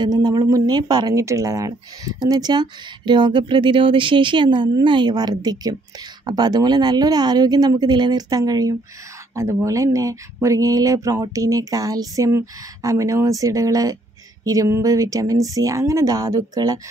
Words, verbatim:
എന്ന് നമ്മൾ മുന്നേ പറഞ്ഞിട്ടുള്ളതാണ്. എന്ന് വെച്ചാൽ രോഗപ്രതിരോധ ശേഷി നന്നായി വർദ്ധിക്കും. അപ്പോൾ അതുപോലെ നല്ലൊരു ആരോഗ്യം നമുക്ക് നിലനിർത്താൻ കഴിയും. അതുപോലെ തന്നെ മുരിങ്ങയിൽ പ്രോട്ടീന്, കാൽസ്യം, അമിനോ ആസിഡുകൾ, ഇരുമ്പ്, വിറ്റമിൻ സി അങ്ങനെ ധാതുക്കൾ